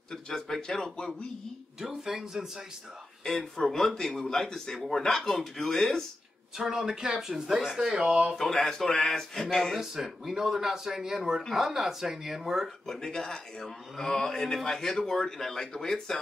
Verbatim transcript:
to the Just Bake channel, where we do things and say stuff. And for one thing, we would like to say what we're not going to do is turn on the captions. They don't stay ask. off. Don't ask, don't ask. And now and listen, we know they're not saying the N-word. Mm. I'm not saying the N-word. But nigga, I am. Uh, and if I hear the word and I like the way it sounds,